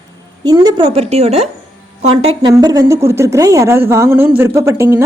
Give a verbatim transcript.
இந்த ப்ராப்பர்ட்டியோட contact number வந்து கொடுத்துருக்குறேன். யாராவது வாங்கணும்னு விருப்பப்பட்டீங்கன்னா